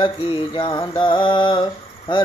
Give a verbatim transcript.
की जांदा